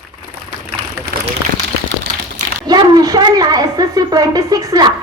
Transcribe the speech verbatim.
या मिशनला S S C twenty six ला